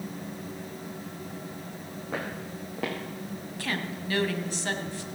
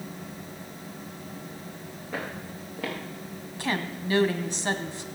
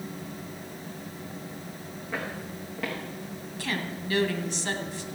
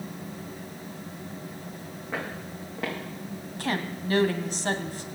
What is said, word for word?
Kemp, noting the sudden